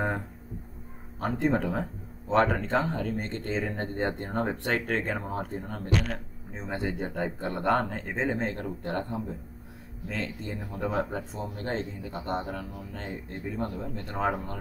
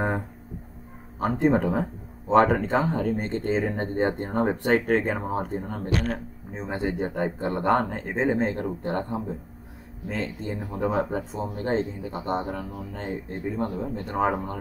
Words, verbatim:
අන්තිමටම ඔයාලට නිකන් හරි මේකේ තේරෙන්නේ නැති දෙයක් තියෙනවා නම් වෙබ්සයිට් එක ගැන මොනවද තියෙනවා නම් මෙතන new message එක type කරලා දාන්න. ඒ වෙලෙම මේකට උත්තරයක් හම්බ වෙනවා. මේ තියෙන හොඳම platform එක. ඒකෙන් හින්දා කතා කරන්න ඕනේ නැහැ ඒ පිළිබඳව. මෙතන ඔයාලට මොනවද